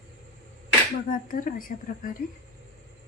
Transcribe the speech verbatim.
बघा तर अशा प्रकारे